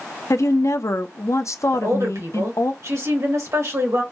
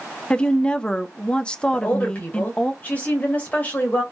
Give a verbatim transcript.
Have you never once thought of older people? In all- she seemed an especially well